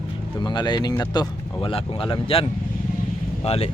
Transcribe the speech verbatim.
Itong mga lining na to, wala akong alam dyan. Bali,